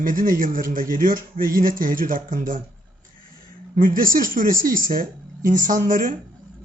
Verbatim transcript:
Medine yıllarında geliyor ve yine teheccüd hakkında. Müddessir suresi ise insanları